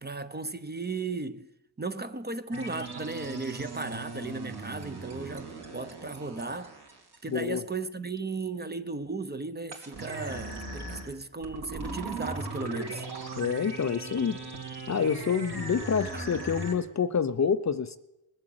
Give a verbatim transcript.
para conseguir não ficar com coisa acumulada, né? Energia parada ali na minha casa, então eu já boto para rodar, porque daí as Boa. coisas também, além do uso ali, né? Fica, as coisas ficam sendo utilizadas pelo menos. É, então, é isso aí. Ah, eu sou bem prático, assim, eu tenho algumas poucas roupas, assim,